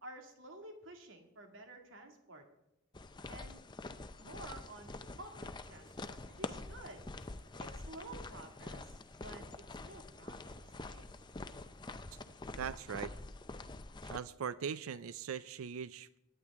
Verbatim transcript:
are slowly pushing for better transport and more on public transport, which is good. It's slow progress, but it's still progress. That's right. Transportation is such a huge